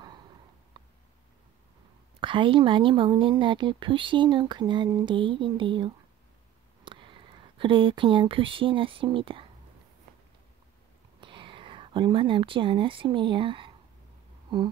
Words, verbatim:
과일 많이 먹는 날을 표시해놓은 그날은 내일인데요. 그래, 그냥 표시해놨습니다. 얼마 남지 않았음에야 응.